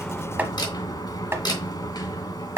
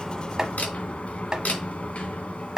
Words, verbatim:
(no speech)